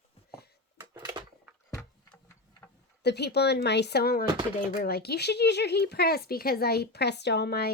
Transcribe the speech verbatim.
The people in my sew-along today were like, you should use your heat press because I pressed all my